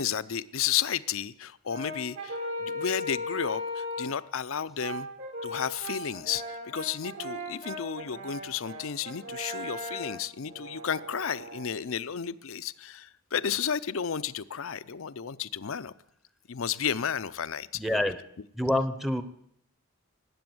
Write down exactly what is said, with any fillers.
is that the, the society, or maybe where they grew up, did not allow them to have feelings, because you need to, even though you're going through some things, you need to show your feelings. You need to, you can cry in a, in a lonely place, but the society don't want you to cry. They want they want you to man up. You must be a man overnight. Yeah, you want to.